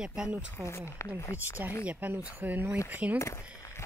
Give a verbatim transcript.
Il n'y a pas notre, dans le petit carré, il n'y a pas notre nom et prénom.